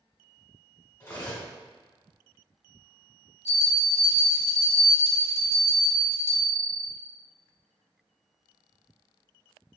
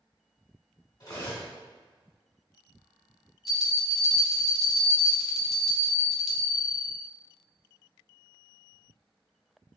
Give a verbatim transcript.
(no speech)